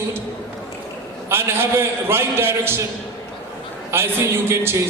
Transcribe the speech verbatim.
and have a right direction, I think you can change.